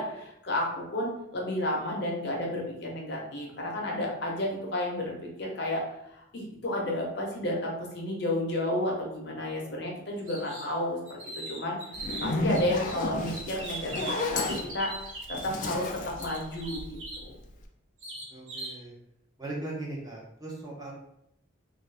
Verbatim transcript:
ke aku pun lebih ramah dan gak ada berpikir negatif. Karena kan ada aja gitu kayak yang berpikir kayak, ih itu ada apa sih datang ke sini jauh-jauh atau gimana ya, sebenarnya kita juga nggak tahu seperti itu. Cuman pasti ada yang kalau mikir negatif, tapi kita tetap harus tetap maju gitu. Oke, balik lagi nih Kak, ke soal